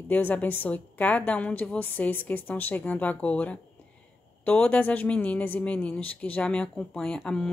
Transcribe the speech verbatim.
Deus abençoe cada um de vocês que estão chegando agora. Todas as meninas e meninos que já me acompanham há muito